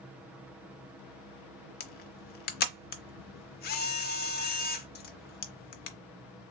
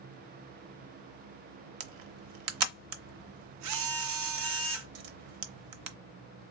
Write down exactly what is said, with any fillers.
(no speech)